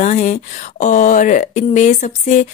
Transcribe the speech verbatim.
हैं और इनमें सबसे